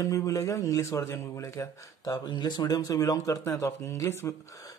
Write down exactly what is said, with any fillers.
भी मिलेगा, English version भी मिलेगा। तो आप इंग्लिश मीडियम से बिलोंग करते हैं तो आप इंग्लिश